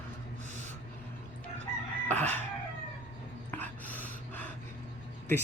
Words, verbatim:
Ah.